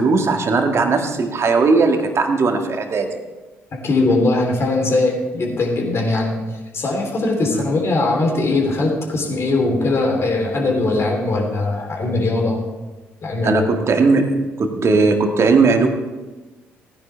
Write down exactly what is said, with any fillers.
فلوس عشان ارجع نفس الحيويه اللي كانت عندي وانا في اعدادي. اكيد والله انا فعلا زيك جدا جدا يعني. صحيح فترة الثانوية عملت ايه؟ دخلت قسم ايه وكده؟ آه، ادبي ولا علم ولا علم رياضة؟ علم انا رياضة. كنت علم كنت كنت علمي علوم.